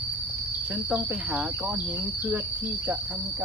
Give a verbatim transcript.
ฉันต้องไปหาก้อนหินเพื่อที่จะทำการ